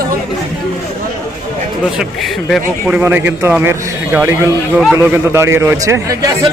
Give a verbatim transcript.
দর্শক, ব্যাপক পরিমাণে কিন্তু আমের গাড়িগুলো কিন্তু দাঁড়িয়ে রয়েছে।